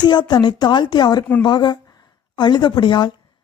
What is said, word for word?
யோசியா தன்னை தாழ்த்தி அவருக்கு முன்பாக அழுதபடியால்